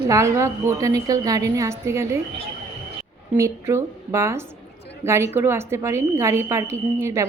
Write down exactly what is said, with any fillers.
Lalbagh botanical গার্ডেনে আসতে গেলে মেট্রো, বাস, গাড়ি করেও আসতে পারেন। গাড়ি পার্কিংয়ের ব্যবস্থা